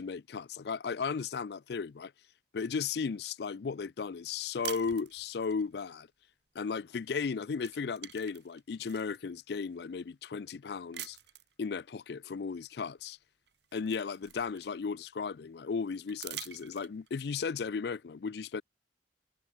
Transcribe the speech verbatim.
make cuts. Like I, I understand that theory, right? But it just seems like what they've done is so, so bad. And like the gain, I think they figured out the gain of like each American's gained like maybe twenty pounds in their pocket from all these cuts. And yeah, like the damage, like you're describing, like all these researchers, is like if you said to every American, like, would you spend